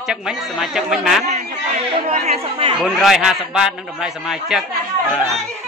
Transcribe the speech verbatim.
chắc mấyสมาชิกmấy mán bốnร้อยห้าสิบบาทนั่งđầmไรสมาชิก